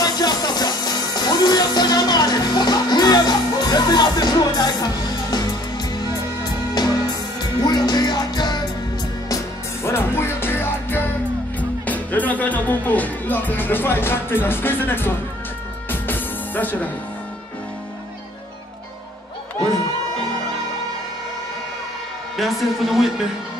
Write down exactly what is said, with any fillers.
They're not going to boom boom. The fight continues. Squeeze the next one. That's it. That's it for the with me.